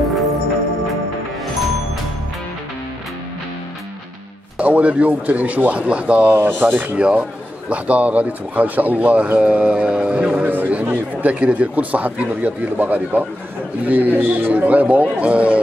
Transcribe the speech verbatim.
أول اليوم تنعيشوا واحد اللحظة تاريخية، لحظة غادي تبقى إن شاء الله يعني في الذاكرة ديال كل الصحفيين الرياضيين المغاربة اللي فريمون